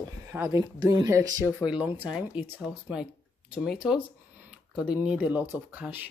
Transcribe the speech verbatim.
I've been doing eggshell for a long time. It helps my tomatoes because they need a lot of calcium.